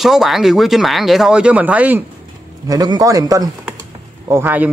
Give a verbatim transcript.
số bạn review trên mạng vậy thôi, chứ mình thấy thì nó cũng có niềm tin. Ồ hai